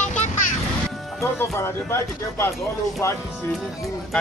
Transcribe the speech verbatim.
Because of our debate, all over this